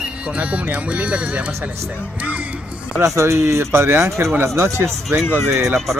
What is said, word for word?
con una comunidad muy linda que se llama San Esteban. Hola, soy el Padre Ángel, buenas noches, vengo de la parroquia